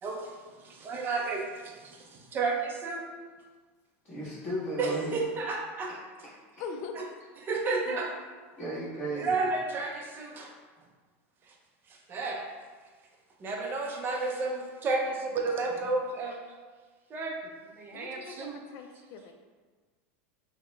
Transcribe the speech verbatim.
Nope. Like a turkey soup? You stupid one. Okay, okay. You don't make turkey soup? Hey. Never know, she might make some turkey soup with the leftovers of turkey. The ham soup. Thanksgiving.